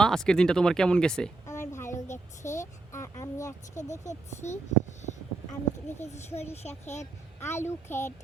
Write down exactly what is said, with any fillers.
আজকের দিনটা তোমার কেমন গেছে? আমার ভালো গেছে। আমি আজকে দেখেছি আমি দেখেছি সরিষা ক্ষেত, আলু ক্ষেত,